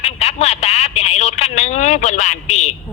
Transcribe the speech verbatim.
กลับเมื่อตาสิให้รถคันนึงเพิ่นว่าติ